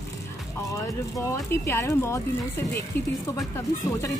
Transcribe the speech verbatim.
और बहुत ही प्यारे, मैं बहुत दिनों से देखी थी इसको बट तभी सोच रही